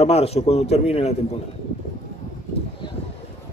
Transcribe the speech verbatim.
A marzo, cuando termine la temporada.